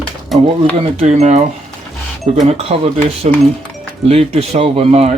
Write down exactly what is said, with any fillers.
And what we're going to do now, we're going to cover this and leave this overnight.